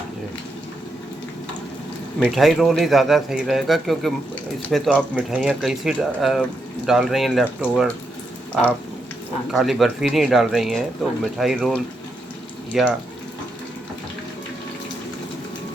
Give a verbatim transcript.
मिठाई रोल ही ज़्यादा सही रहेगा, क्योंकि इसमें तो आप मिठाइयाँ कई सी डाल रही हैं, लेफ़्ट ओवर, आप खाली बर्फ़ी नहीं डाल रही हैं, तो मिठाई रोल या